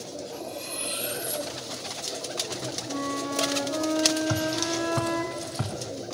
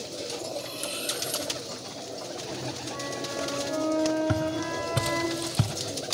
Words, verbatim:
(no speech)